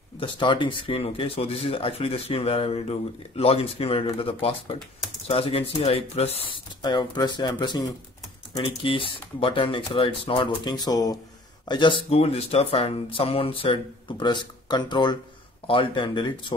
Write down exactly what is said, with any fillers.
the starting screen. Okay, so this is actually the screen where I will do login screen where I will enter the password. So as you can see, I pressed I have pressed I am pressing many keys, button, etc. It's not working. So I just googled this stuff and someone said to press Control Alt and Delete. So